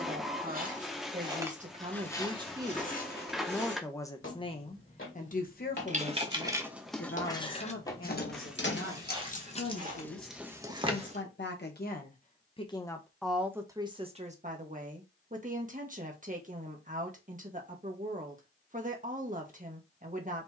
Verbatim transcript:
In the park there used to come a huge beast, Norka was its name, and do fearful mischief, devouring some of the animals at night, killing the beast, thence went back again, picking up all the three sisters by the way, with the intention of taking them out into the upper world, for they all loved him and would not